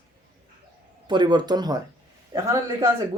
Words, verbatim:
পরিবর্তন হয়। এখানে লেখা আছে